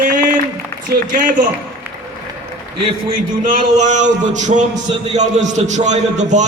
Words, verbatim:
stand together if we do not allow the Trumps and the others to try to divide